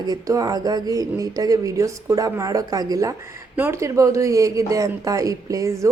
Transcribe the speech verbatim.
ಆಗಿತ್ತು, ಹಾಗಾಗಿ ನೀಟಾಗಿ ವಿಡಿಯೋಸ್ ಕೂಡ ಮಾಡೋಕ್ಕಾಗಿಲ್ಲ. ನೋಡ್ತಿರ್ಬೋದು ಹೇಗಿದೆ ಅಂತ ಈ ಪ್ಲೇಸು.